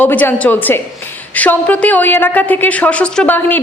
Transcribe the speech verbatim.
অভিযান চলছে। সম্প্রতি ওই এলাকা থেকে সশস্ত্র বাহিনী